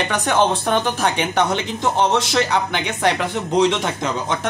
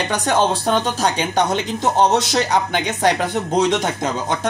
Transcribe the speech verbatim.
সাইপ্রাসে অবস্থানরত থাকেন তাহলে কিন্তু অবশ্যই আপনাকে সাইপ্রাসে বৈধ থাকতে হবে, অর্থাৎ